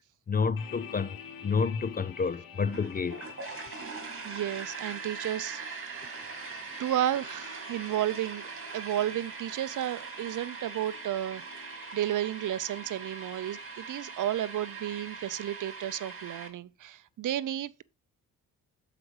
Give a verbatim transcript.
not to con- not to control, but to guide. Yes, and teachers to our involving evolving teachers are isn't about uh, delivering lessons anymore. Is it is all about being facilitators of learning. They need